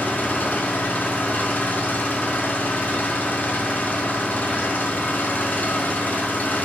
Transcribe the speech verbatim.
(no speech)